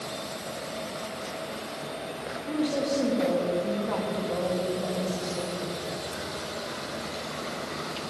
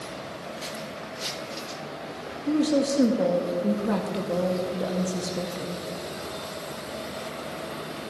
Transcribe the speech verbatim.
You're so simple, incredible, and suspected.